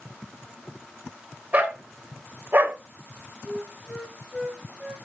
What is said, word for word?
(no speech)